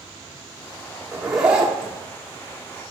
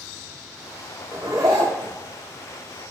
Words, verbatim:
(no speech)